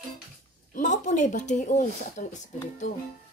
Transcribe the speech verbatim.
mao po na'y bationg sa atong espiritu.